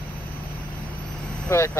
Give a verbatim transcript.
ใช่ครับ